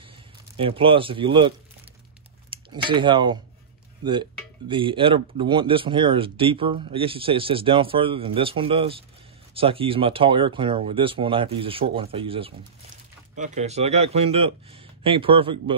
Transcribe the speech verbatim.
And plus, if you look, you see how the the edit, the one this one here is deeper. I guess you'd say it sits down further than this one does. So I can use my tall air cleaner with this one. I have to use a short one if I use this one. Okay, so I got it cleaned up. Ain't perfect, but